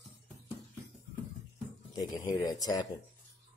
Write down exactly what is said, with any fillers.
They can hear that tapping.